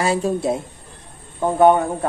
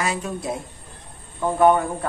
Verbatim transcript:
Hai anh trông chị. Con con này con cầm